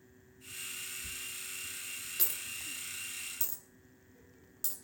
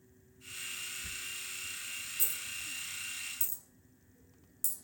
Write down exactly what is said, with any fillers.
(no speech)